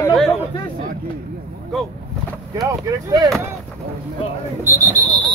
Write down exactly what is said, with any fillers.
No competition. Go. Get out. Get extended.